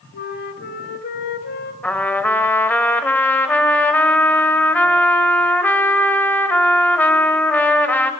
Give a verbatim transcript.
(no speech)